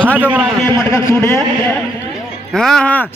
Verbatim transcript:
मटका सूट है। हाँ हाँ